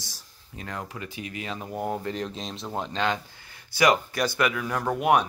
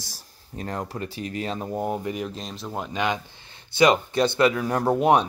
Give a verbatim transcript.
you know, put a T V on the wall, video games and whatnot. So, guest bedroom number one.